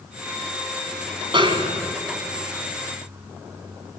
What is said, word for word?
(no speech)